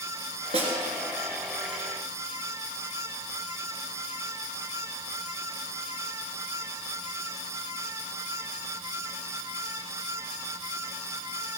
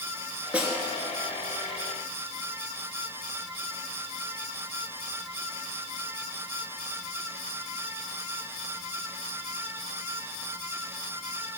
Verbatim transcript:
(no speech)